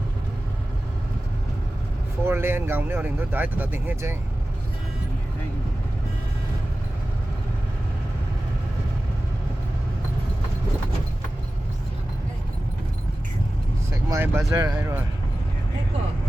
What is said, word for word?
four lane gang ne oling do dai ta ding he cheng Sekmai Bazar hai rồi